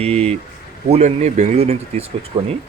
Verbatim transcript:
ఈ పూలన్నీ బెంగళూరు నుంచి తీసుకొచ్చుకొని